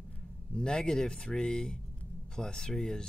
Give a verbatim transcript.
Negative three plus three is